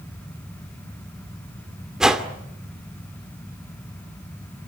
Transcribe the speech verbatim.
(no speech)